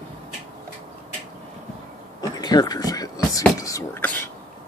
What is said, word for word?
The characters, let's see if this works.